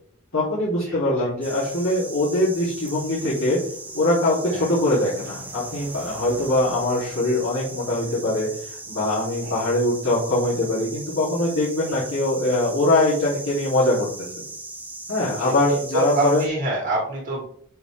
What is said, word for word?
তখনই বুঝতে পারলাম যে আসলে ওদের দৃষ্টিভঙ্গি থেকে ওরা কাউকে ছোট করে দেখে না। আপনি পা হয়তোবা আমার শরীর অনেক মোটা হইতে পারে বা আমি পাহাড়ে উঠতে অক্ষম হইতে পারি। কিন্তু কখনোই দেখবেন না কেউ অ্যা ওরা এইটাকে নিয়ে মজা করতেছে। হ্যাঁ? জি, আবার কিন্তু যারা ধরেন আপনি হ্যাঁ, আপনি তো